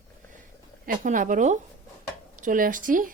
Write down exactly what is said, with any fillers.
এখন আবারও চলে আসছি